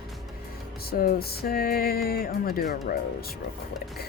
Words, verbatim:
So say I'm gonna do a rose real quick.